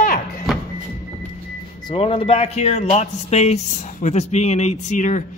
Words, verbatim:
back. So going on the back here, lots of space with this being an eight seater.